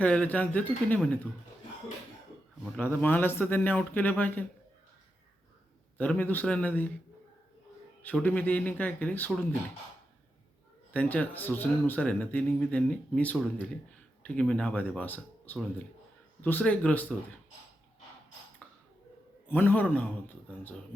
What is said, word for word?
खेळायला चान्स देतो की नाही म्हणे तू. म्हटलं आता महालाच तर त्यांनी आऊट केले पाहिजे, तर मी दुसऱ्यांना देईल. शेवटी मी ती इनिंग काय केली, सोडून दिली. त्यांच्या सूचनेनुसार आहे ना ती इनिंग मी त्यांनी मी सोडून दिली. ठीक आहे, मी नाबादे बा असं सोडून दिली. दुसरे एक ग्रस्त होते, मनोहर नाव होतं त्यांचं.